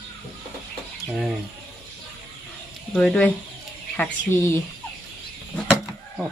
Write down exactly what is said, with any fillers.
โรยด้วยผักชี